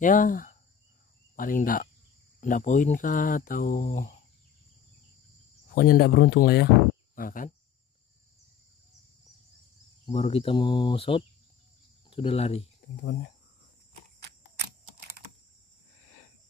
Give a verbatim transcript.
ya paling enggak enggak poin kah atau pokoknya enggak beruntung lah ya. Nah kan baru kita mau shot sudah lari teman-teman.